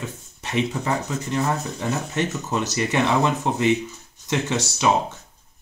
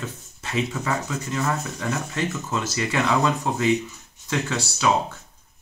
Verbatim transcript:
paperback book in your hands, and that paper quality, again, I went for the thicker stock